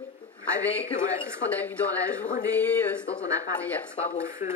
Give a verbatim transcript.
Avec voilà tout ce qu'on a vu dans la journée, ce dont on a parlé hier soir au feu.